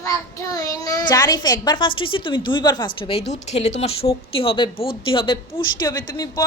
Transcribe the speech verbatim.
জারিফ একবার ফার্স্ট হয়েছে, তুমি দুইবার ফার্স্ট হবে। এই দুধ খেলে তোমার শক্তি হবে, বুদ্ধি হবে, পুষ্টি হবে, তুমি